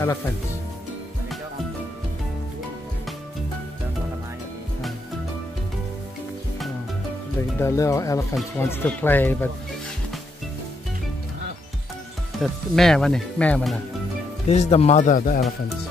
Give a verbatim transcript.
elephants. The, the little elephant wants to play, but that's แม่มันนี่ This is the mother of the elephants.